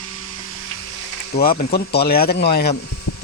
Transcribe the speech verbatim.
ตัวเป็นคนตอแหลจักหน่อยครับ